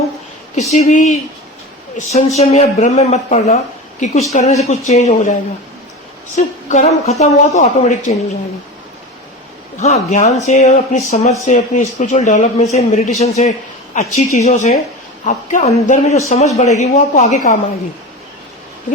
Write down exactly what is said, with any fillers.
किसी भी संशय में भ्रम में मत पड़ना कि कुछ करने से कुछ चेंज हो जाएगा। सिर्फ कर्म खत्म हुआ तो ऑटोमेटिक चेंज हो जाएगा। हाँ, ज्ञान से और अपनी समझ से, अपनी स्पिरिचुअल डेवलपमेंट से, मेडिटेशन से, अच्छी चीजों से आपके अंदर में जो समझ बढ़ेगी वो आपको आगे काम आएगी।